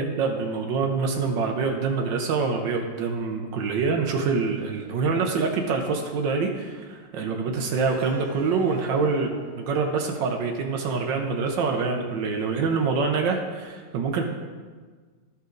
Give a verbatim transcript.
نبدأ بالموضوع مثلا بعربية قدام مدرسة وعربية قدام كلية، نشوف ال... ال... ونعمل نفس الأكل بتاع الفاست فود عادي، الوجبات السريعة والكلام ده كله، ونحاول نجرب بس في عربيتين، مثلا عربية عند المدرسة وعربية عند الكلية. لو لقينا إن الموضوع نجح فممكن